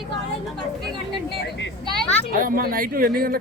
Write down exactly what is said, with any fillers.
night ఎన్ని గంటలకు